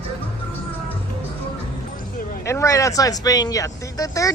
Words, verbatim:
And right outside Spain, yeah, they're